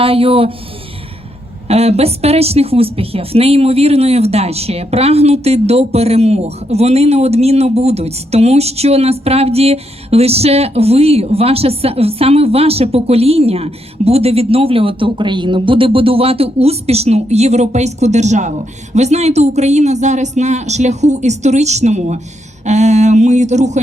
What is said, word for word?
Бажаю безперечних успіхів, неймовірної вдачі, прагнути до перемог. Вони неодмінно будуть, тому що насправді лише ви, ваше, саме ваше покоління буде відновлювати Україну, буде будувати успішну європейську державу. Ви знаєте, Україна зараз на шляху історичному, ми рухаємося.